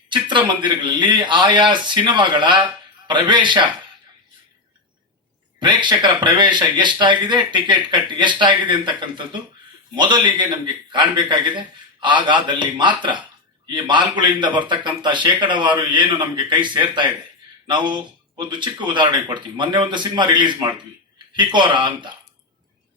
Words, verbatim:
ಚಿತ್ರಮಂದಿರಗಳಲ್ಲಿ ಆಯಾ ಸಿನಿಮಾಗಳ ಪ್ರವೇಶ, ಪ್ರೇಕ್ಷಕರ ಪ್ರವೇಶ ಎಷ್ಟಾಗಿದೆ, ಟಿಕೆಟ್ ಕಟ್ ಎಷ್ಟಾಗಿದೆ ಅಂತಕ್ಕಂಥದ್ದು ಮೊದಲಿಗೆ ನಮಗೆ ಕಾಣಬೇಕಾಗಿದೆ. ಹಾಗಾದಲ್ಲಿ ಮಾತ್ರ ಈ ಮಾಲ್ಗಳಿಂದ ಬರ್ತಕ್ಕಂಥ ಶೇಕಡವಾರು ಏನು ನಮಗೆ ಕೈ ಸೇರ್ತಾ ಇದೆ. ನಾವು ಒಂದು ಚಿಕ್ಕ ಉದಾಹರಣೆ ಕೊಡ್ತೀವಿ. ಮೊನ್ನೆ ಒಂದು ಸಿನಿಮಾ ರಿಲೀಸ್ ಮಾಡಿದ್ವಿ, ಹಿಕೋರಾ ಅಂತ.